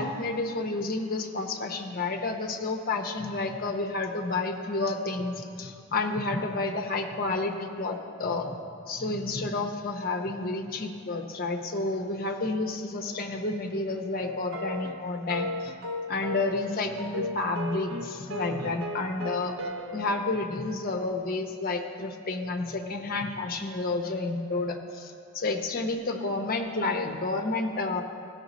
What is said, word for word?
That is for using this fast fashion, right? Uh, the slow fashion, like uh, we have to buy fewer things and we have to buy the high quality cloth. Uh, so instead of uh, having very cheap clothes, right? So we have to use the sustainable materials like organic cotton and uh, recyclable fabrics like that. And uh, we have to reduce our waste like thrifting and second-hand fashion will also include. So extending the government like government. Uh,